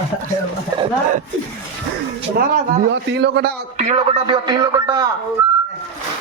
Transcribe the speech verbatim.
दियो तीन लोकटा तीन लोकटा दियो तीन लोकटा